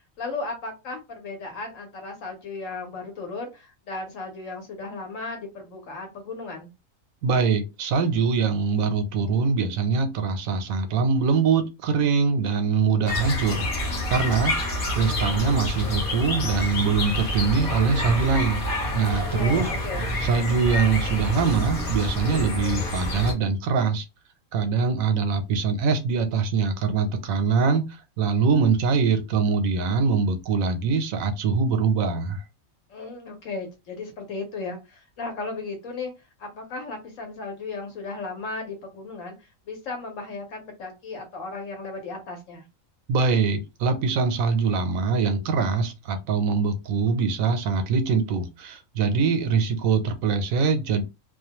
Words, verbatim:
Lalu apakah perbedaan antara salju yang baru turun dan salju yang sudah lama di permukaan pegunungan? Baik, salju yang baru turun biasanya terasa sangat lem- lembut, kering, dan mudah hancur karena kristalnya masih utuh dan belum tertindih oleh salju lain. Nah, terus Oh, oke. salju yang sudah lama biasanya lebih padat dan keras. Kadang ada lapisan es di atasnya karena tekanan, lalu mencair, kemudian membeku lagi saat suhu berubah. Hmm, oke, jadi seperti itu ya. Nah, kalau begitu nih, apakah lapisan salju yang sudah lama di pegunungan bisa membahayakan pendaki atau orang yang lewat di atasnya? Baik, lapisan salju lama yang keras atau membeku bisa sangat licin tuh. Jadi risiko terpeleset